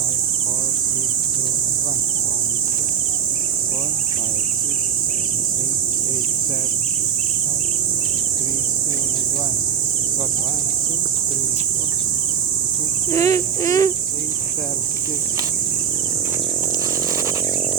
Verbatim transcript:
five, four, three, two, one. one, two, four, five, six, seven, eight, eight, seven, five, three, two, and one. Got one, two, three, four, six, seven, eight, seven, six.